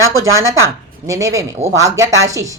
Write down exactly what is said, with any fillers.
నాకు జానత, నినేవే में वो भाग गया ताशीश।